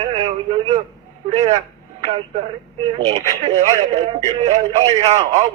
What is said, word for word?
Yo, yo, they are. Ay,